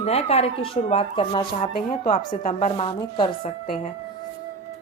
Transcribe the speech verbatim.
नए कार्य की शुरुआत करना चाहते हैं तो आप सितंबर माह में कर सकते हैं।